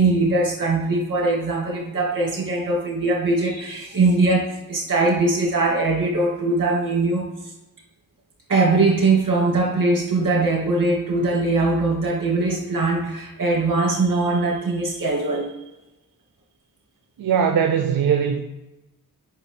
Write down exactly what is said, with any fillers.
leaders country. For example, if the president of India visit, Indian style dishes are added onto the menu. Everything from the plates to the decorate to the layout of the table is planned advanced. No, nothing is casual. Yeah, that is really